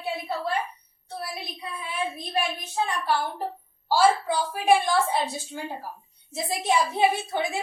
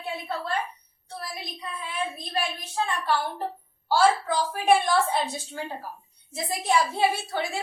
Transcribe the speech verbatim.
क्या लिखा हुआ है, तो मैंने लिखा है रीवैल्यूएशन अकाउंट और profit and loss adjustment account. जैसे कि अभी अभी थोड़ी देर